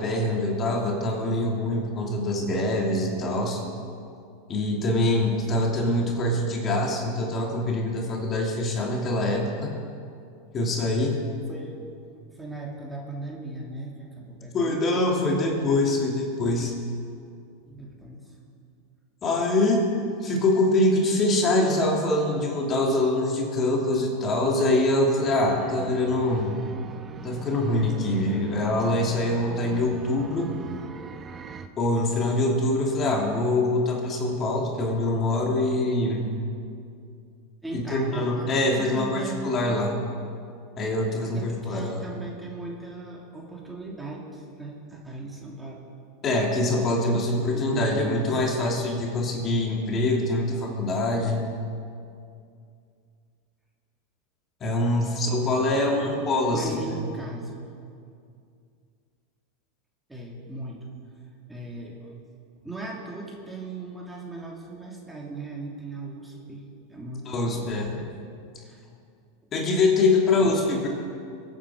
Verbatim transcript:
Terra onde eu tava, tava meio ruim por conta das greves e tal. E também tava tendo muito corte de gás, então eu tava com perigo da faculdade fechar naquela época que eu saí. Foi, foi na época da pandemia, né? Que acabou Foi, pegando não, foi depois, foi depois. depois. Aí ficou com perigo de fechar, eles estavam falando de mudar os alunos de campus e tal. Aí eu falei, ah, tá virando. Tá ficando ruim aqui. A aula isso aí ia voltar em outubro, ou no final de outubro. Eu falei, ah, vou voltar pra São Paulo, que é onde eu moro, e, e Tentar terminar. É, fazer uma particular lá. Aí eu tô fazendo particular Aqui lá. também tem muita oportunidade, né? Aí em São Paulo. É, aqui em São Paulo tem bastante oportunidade. É muito mais fácil de conseguir emprego, tem muita faculdade. É um, São Paulo é um polo, assim, Aí né? no caso, é muito. É, não é à toa que tem uma das melhores universidades, né? Aí tem a U S P, é muito A U S P, é. famosa. Eu devia ter ido pra U S P,